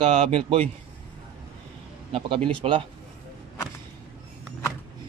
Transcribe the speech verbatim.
uh, milk boy. Napakabilis pala.